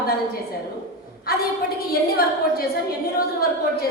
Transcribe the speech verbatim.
వాగ్దానం చేశారు. అది ఇప్పటికీ ఎన్ని వర్కౌట్ చేశారు, ఎన్ని రోజులు వర్కౌట్ చేశారు?